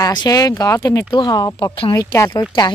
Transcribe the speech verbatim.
à xe gõ thì mình tú họ bọc thằng đi chặt rồi chặt